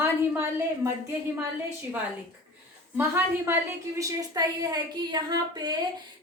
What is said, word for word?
महान हिमालय, मध्य हिमालय, शिवालिक। महान हिमालय की विशेषता ये है कि यहाँ पे